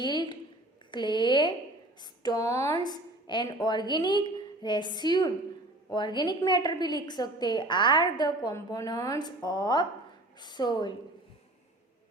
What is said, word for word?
silt, clay, stones and organic residue, organic matter भी लिख सकते हैं, are the components of soil.